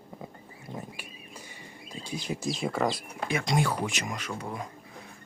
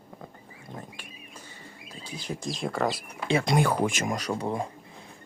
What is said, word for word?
Таких, яких якраз, як ми і хочемо, щоб було.